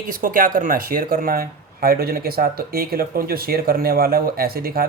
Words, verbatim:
इसको क्या करना है, शेयर करना है हाइड्रोजन के साथ। तो एक इलेक्ट्रॉन जो शेयर करने वाला है वो ऐसे दिखा